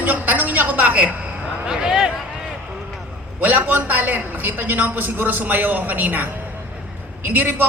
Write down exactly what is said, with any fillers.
Tanongin niyo ako bakit? Wala po ang talent. Nakita niyo naman po siguro sumayaw ako kanina. Hindi rin po